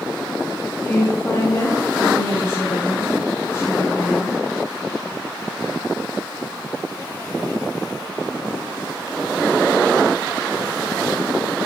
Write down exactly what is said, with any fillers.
Kehidupannya hanya diserang selamanya.